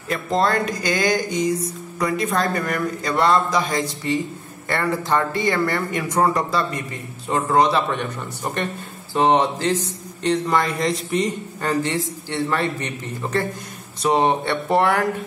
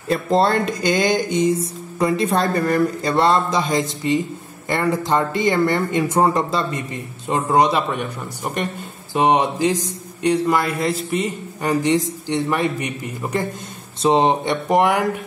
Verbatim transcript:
A point A is twenty-five millimeters above the H P and thirty millimeters in front of the V P. So draw the projections. Okay, so this is my H P and this is my V P. Okay, so a point